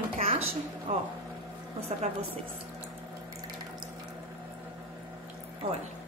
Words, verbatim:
Encaixa, ó, vou mostrar pra vocês. Olha,